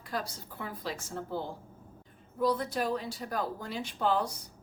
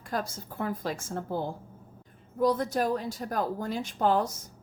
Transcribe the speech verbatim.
cups of cornflakes in a bowl. Roll the dough into about one inch balls.